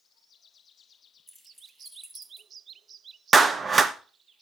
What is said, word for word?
(no speech)